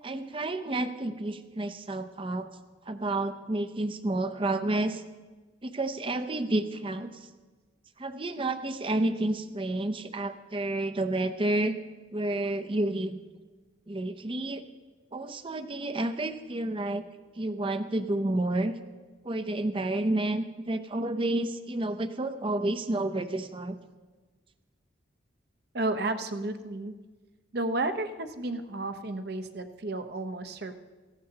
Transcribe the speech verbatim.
I try not to beat myself up about making small progress because every bit counts. Have you noticed anything strange after the weather where you live lately? Also, do you ever feel like you want to do more for the environment but always, you know, but don't always know where to start? Oh, absolutely. The weather has been off in ways that feel almost surprising.